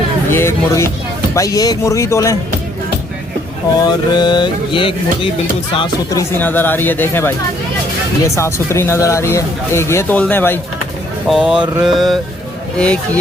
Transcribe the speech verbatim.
ये एक मुर्गी भाई, ये एक मुर्गी तोलें। और ये एक मुर्गी बिल्कुल साफ़ सुथरी सी नज़र आ रही है, देखें भाई, ये साफ़ सुथरी नज़र आ रही है। एक ये तोल दें भाई, और एक